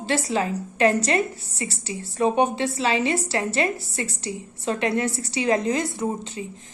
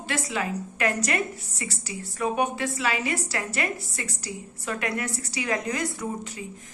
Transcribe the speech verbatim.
this line, tangent sixty. Slope of this line is tangent sixty. So tangent sixty value is root three.